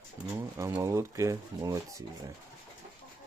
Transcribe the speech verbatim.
Ну, а молодки молодці вже.